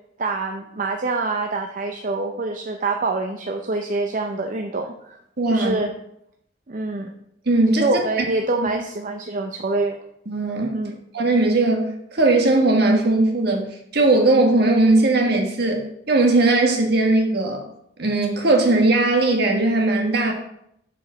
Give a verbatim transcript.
打麻将啊、打台球或者是打保龄球，做一些这样的运动。就哇，是，嗯，嗯，其实我这这们也都蛮喜欢这种球类。嗯，嗯哇，那你们这个课余生活蛮丰富的。就我跟我朋友，我们现在每次，因为我们前段时间那个，嗯，课程压力感觉还蛮大，